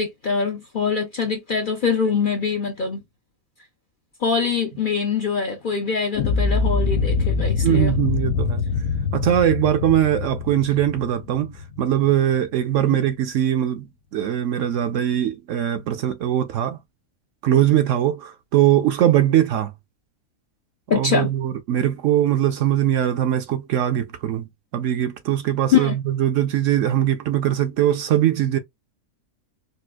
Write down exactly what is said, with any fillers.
दिखता है और हॉल अच्छा दिखता है तो फिर रूम में भी मतलब हॉल ही मेन जो है, कोई भी आएगा तो पहले हॉल ही देखेगा, इसलिए। हम्म, ये तो है। अच्छा, एक बार का मैं आपको इंसिडेंट बताता हूँ। मतलब अ, एक बार मेरे किसी मतलब अ, मेरा ज्यादा ही पर्सन वो था, क्लोज में था वो, तो उसका बर्थडे था। अच्छा। और मेरे को मतलब समझ नहीं आ रहा था मैं इसको क्या गिफ्ट करूं। अभी गिफ्ट तो उसके पास हम्म। जो जो चीजें हम गिफ्ट में कर सकते हो सभी चीजें